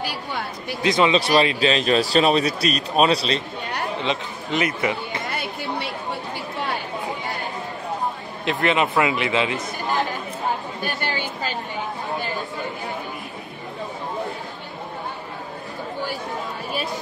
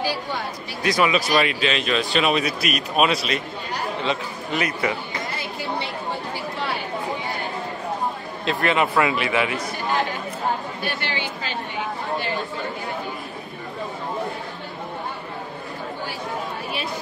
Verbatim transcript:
Big one. Big this one looks very dangerous. You know, with the teeth, honestly. Yeah. Look, later. Yeah, it can make big bites. Yeah. If we are not friendly, that is. They're very friendly. They're